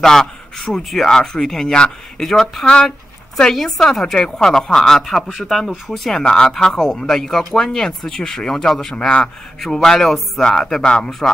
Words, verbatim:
的数据啊，数据添加，也就是说它在 insert 这一块的话啊，它不是单独出现的啊，它和我们的一个关键词去使用，叫做什么呀？是不是 values 啊，对吧？我们说